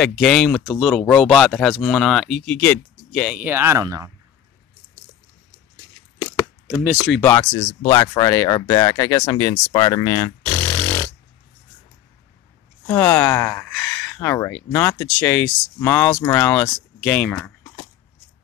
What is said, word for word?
a game with the little robot that has one eye. You could get, yeah, yeah, I don't know. The mystery boxes Black Friday are back. I guess I'm getting Spider-Man. Ah, all right. Not the Chase. Miles Morales Gamer.